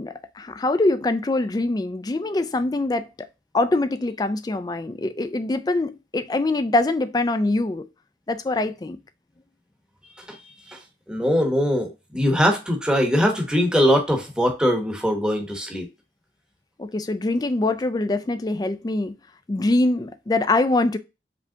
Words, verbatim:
How do you control dreaming? Dreaming is something that automatically comes to your mind. It, it, it depend it, I mean, it doesn't depend on you. That's what I think. No, no. You have to try. You have to drink a lot of water before going to sleep. Okay, so drinking water will definitely help me dream that I want to.